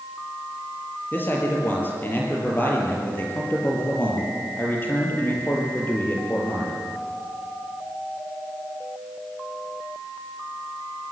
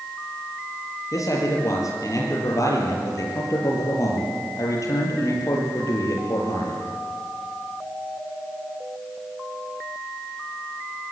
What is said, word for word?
This I did at once, and after providing him with a comfortable little home, I returned and reported for duty at Fort Martin.